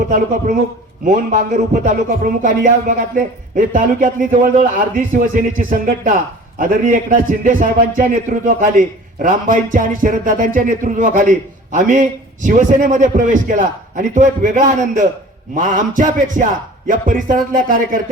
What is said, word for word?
तालुका प्रमुख, मोहन बांगर उपतालुका प्रमुख आणि या विभागातले म्हणजे तालुक्यातली जवळजवळ अर्धी शिवसेनेची संघटना आदरणीय एकनाथ शिंदे साहेबांच्या नेतृत्वाखाली, रामबाईंच्या आणि शरददादांच्या नेतृत्वाखाली आम्ही शिवसेनेमध्ये प्रवेश केला आणि तो एक वेगळा आनंद आमच्यापेक्षा या परिसरातल्या कार्यकर्त्या